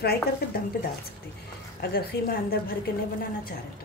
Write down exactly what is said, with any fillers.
Fry करके दम पे डाल सकते हैं, अगर कीमा अंदर भर के नहीं बनाना चाह रहे तो।